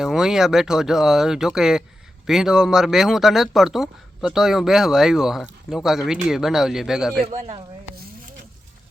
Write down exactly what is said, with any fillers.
હું અહીંયા બેઠો જોકે ભીં તો મારે બેહું તો નથી પડતું પણ તોય હું બેહવા આવ્યો હા નૌકા કે વિડીયો બનાવી લઈએ ભેગા ભેગા